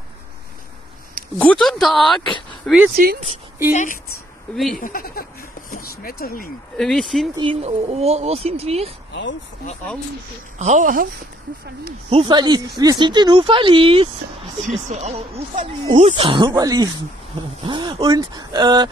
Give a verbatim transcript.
Guten Tag, wir sind in... Wie, Schmetterling. Wir sind in... Wo, wo sind wir? Auf, auf... Auf, auf Houffalize. Houffalize. Wir sind in Houffalize. Houffalize. Und äh,